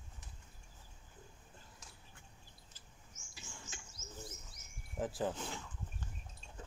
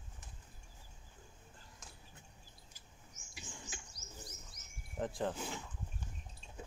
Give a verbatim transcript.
अच्छा